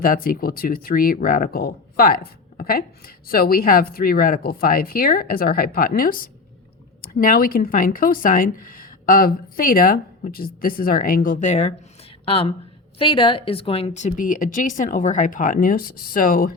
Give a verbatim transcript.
That's equal to three radical five. Okay, so we have three radical five here as our hypotenuse. Now we can find cosine of theta, which is, this is our angle there. Um, theta is going to be adjacent over hypotenuse, so